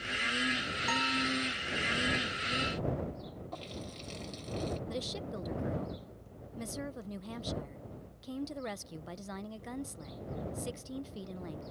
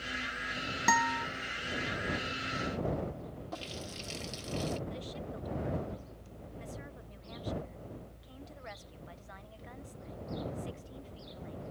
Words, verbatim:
The shipbuilder crew, Meserve of New Hampshire, came to the rescue by designing a gun sled sixteen feet in length.